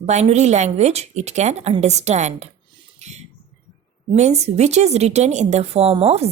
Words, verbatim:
binary language it can understand. Means which is written in the form of